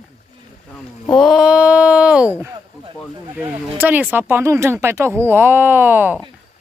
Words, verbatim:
ô cho nên sao bọn chúng đừng phải cho hùa